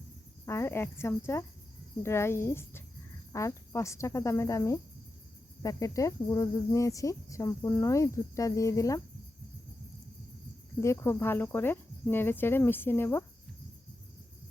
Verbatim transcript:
আর এক চামচা dry east আর পাঁচ টাকা দামের আমি প্যাকেটের গুঁড়ো দুধ নিয়েছি, সম্পূর্ণই দুধটা দিয়ে দিলাম। দিয়ে খুব ভালো করে নেড়ে চেড়ে মিশিয়ে নেব।